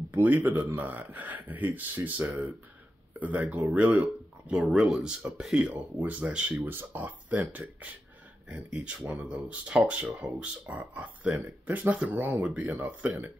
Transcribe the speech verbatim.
Believe it or not, he, she said that Glorilla, Glorilla's appeal was that she was authentic. And each one of those talk show hosts are authentic. There's nothing wrong with being authentic.